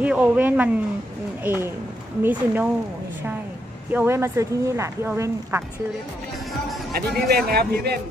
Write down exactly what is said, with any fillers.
พี่โอเว่นมันเอมิซูโน่ใช่พี่โอเว่นมาซื้อที่นี่แหละพี่โอเว่นปักชื่อด้วยอันนี้พี่เว่นนะครับพี่เว่น